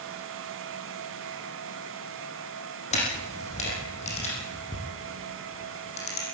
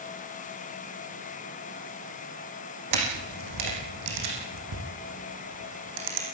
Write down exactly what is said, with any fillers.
(no speech)